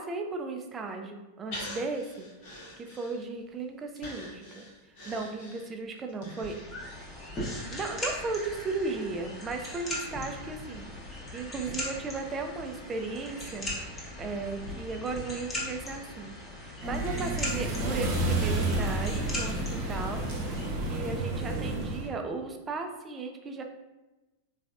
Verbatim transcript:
Passei por um estágio antes desse, que foi o de clínica cirúrgica. Não, clínica cirúrgica não, foi... Não, não foi o de cirurgia, mas foi um estágio que, assim, inclusive eu tive até uma experiência, é, que agora eu não entro nesse assunto. Mas eu passei por esse primeiro estágio no hospital, e a gente atendia os pacientes que já